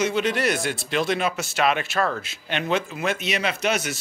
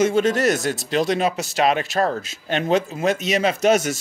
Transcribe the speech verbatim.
What it is, it's building up a static charge. And what, what E M F does is